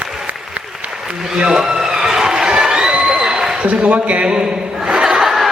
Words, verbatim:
เดียวเขาใช้คำว่าแก๊ง